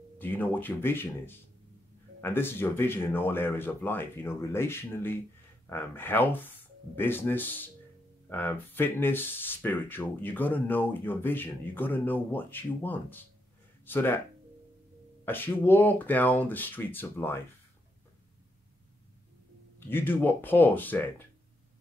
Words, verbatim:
Do you know what your vision is? And this is your vision in all areas of life, you know, relationally, um, health, business, um, fitness, spiritual. You got to know your vision. You got to know what you want, so that as you walk down the streets of life, you do what Paul said.